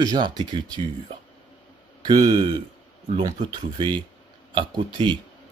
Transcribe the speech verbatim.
genre d'écriture que l'on peut trouver à côté